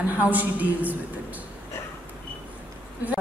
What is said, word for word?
and how she deals with it.